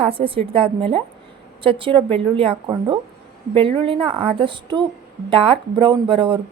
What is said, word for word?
ಸಾಸಿವೆ ಸಿಡ್ದಾದ್ಮೇಲೆ ಚಚ್ಚಿರೋ ಬೆಳ್ಳುಳ್ಳಿ ಹಾಕ್ಕೊಂಡು ಬೆಳ್ಳುಳ್ಳಿನ ಆದಷ್ಟು ಡಾರ್ಕ್ ಬ್ರೌನ್ ಬರೋವರೆಗೂ